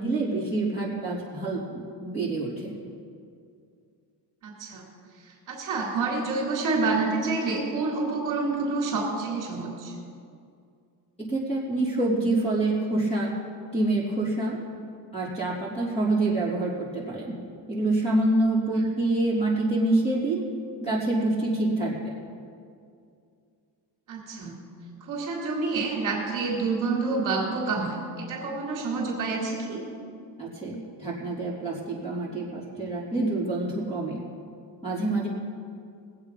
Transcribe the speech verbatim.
দিলে বেশিরভাগ গাছ ভাল বেড়ে ওঠে। আচ্ছা। আচ্ছা, ঘরে জৈব সার বানাতে চাইলে কোন উপকরণগুলো সবচেয়ে সহজ? এক্ষেত্রে আপনি সবজি, ফলের খোসা, ডিমের খোসা আর চা পাতা সহজেই ব্যবহার করতে পারেন। এগুলো সামান্য হুম। পচিয়ে মাটিতে মিশিয়ে দিন, গাছের পুষ্টি ঠিক থাকবে। আচ্ছা। খোসা জমিয়ে রাখলে দুর্গন্ধ বা পোকা হয়। এটা কমানোর সহজ উপায় আছে কি? আছে, ঢাকনা দেওয়া প্লাস্টিক বা মাটির পাত্রে রাখলে দুর্গন্ধ কমে। মাঝে মাঝে